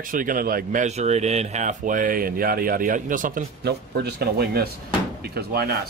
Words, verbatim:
actually going to like measure it in halfway and yada yada yada. You know something? Nope, we're just going to wing this because why not?